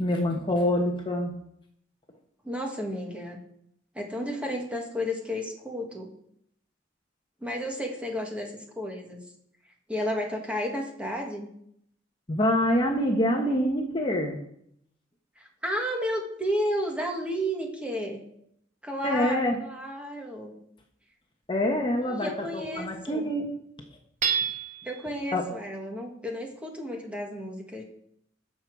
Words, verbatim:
melancólica. Nossa, amiga, é tão diferente das coisas que eu escuto, mas eu sei que você gosta dessas coisas. E ela vai tocar aí na cidade? Vai, amiga, é a Lineker. Ah, meu Deus, a Lineker! Claro, É, claro. é ela, Ih, vai eu estar tocando conheço. aqui. Eu conheço Ah, ela. Eu não, eu não escuto muito das músicas,